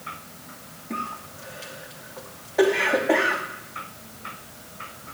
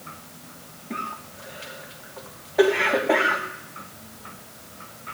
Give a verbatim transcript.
(no speech)